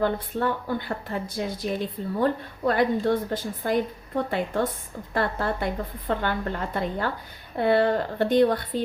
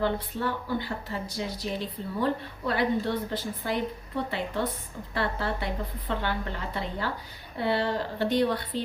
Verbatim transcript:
البصله ونحط هاد الدجاج ديالي في المول، وعاد ندوز باش نصايب بوطيطوس بطاطا طايبه في الفران بالعطريه. آه غديوه خفيفه